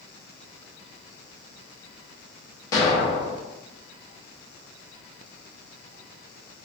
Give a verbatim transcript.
(no speech)